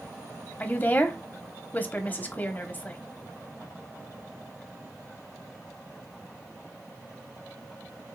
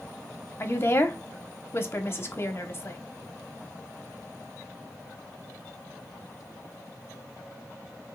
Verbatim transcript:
"Are you there?" whispered Missus Clear nervously.